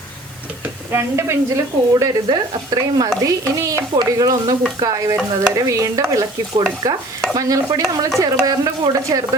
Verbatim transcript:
രണ്ട് പിഞ്ചിൽ കൂടരുത്, അത്രയും മതി. ഇനി ഈ പൊടികളൊന്ന് കുക്കായി വരുന്നത് വരെ വീണ്ടും ഇളക്കി കൊടുക്കുക. മഞ്ഞൾപ്പൊടി നമ്മൾ ചെറുപയറിൻ്റെ കൂടെ ചേർത്ത്